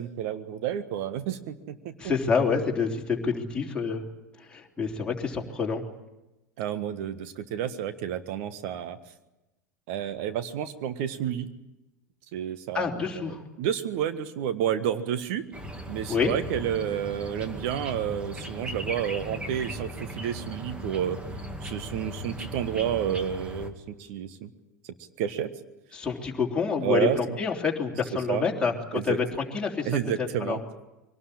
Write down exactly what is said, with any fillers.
C'est la ritournelle, quoi. C'est ça, ouais, c'est le système cognitif, heu, mais c'est vrai que c'est surprenant. Alors moi de de ce côté-là, c'est vrai qu'elle a tendance à elle elle va souvent se planquer sous le lit. C'est ça, Ah, dessous? heu dessous, ouais, dessous, ouais. Bon, elle dort dessus, mais c'est vrai Oui. qu'elle, heu, elle aime bien, heu, souvent je la vois, heu, ramper et se faufiler sous le lit pour, heu, c'est son son petit endroit, heu, son petit son sa petite cachette. Son petit cocon où elle est Voilà, c'est planquée, en fait, où c'est personne ça, l'embête? Quand elle veut être exact tranquille, elle fait ça peut-être exactement. alors?